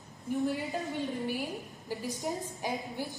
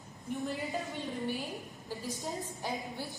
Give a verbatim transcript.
Numerator will remain the distance at which